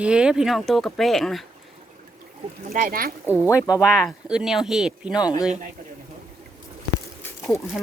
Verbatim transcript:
เฮ้พี่น้องโตกับแป้งนะมันได้นะโอ้ยปะว่าอื่นแนวเหตุพี่น้องเลยขุ่มให้